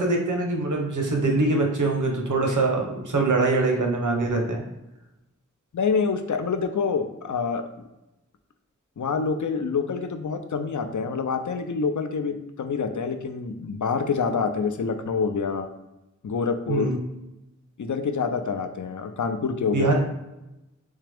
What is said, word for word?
देखते हैं ना कि मतलब जैसे दिल्ली के बच्चे होंगे तो थोड़ा-सा सब लड़ाई-वड़ाई करने में आगे रहते हैं। नहीं, नहीं उस टाइम मतलब देखो अ, वहाँ लोकल लोकल के तो बहुत कम ही आते हैं, मतलब आते हैं लेकिन लोकल के भी कम ही रहते हैं, लेकिन बाहर के ज़्यादा आते हैं, जैसे लखनऊ हो गया, गोरखपुर, हुँ, इधर के ज़्यादातर आते हैं और कानपुर के हो गए। बिहार